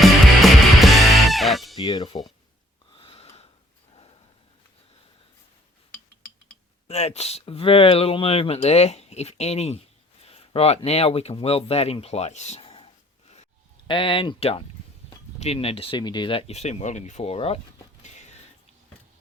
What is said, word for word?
That's beautiful. That's very little movement there, if any. Right, now we can weld that in place. And done. You didn't need to see me do that. You've seen welding before, right?